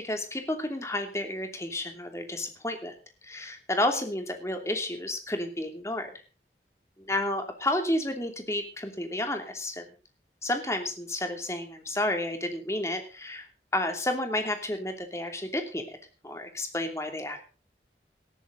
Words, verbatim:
because people couldn't hide their irritation or their disappointment. That also means that real issues couldn't be ignored. Now, apologies would need to be completely honest, and sometimes instead of saying, I'm sorry, I didn't mean it, uh, someone might have to admit that they actually did mean it, or explain why they acted.